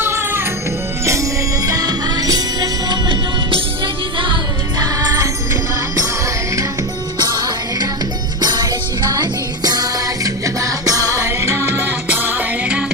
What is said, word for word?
Shivaji